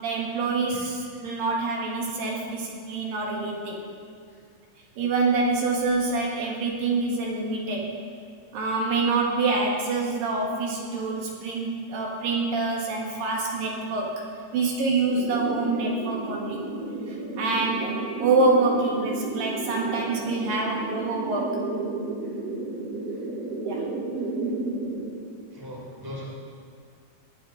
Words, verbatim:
The employees will not have any self discipline or anything. Even the resources and everything is limited. Uh, may not be access the office tools, print, uh, printers, and fast network. We used to use the home network only. And overworking risk, like sometimes we have overwork. Yeah. Oh, those